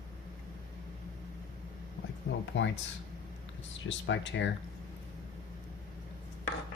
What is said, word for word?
like little points. It's just spiked hair.